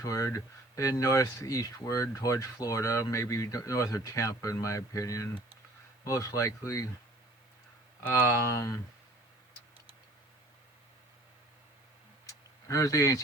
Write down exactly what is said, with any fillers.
northward and northeastward towards Florida, maybe north of Tampa, in my opinion, most likely. Um, there's the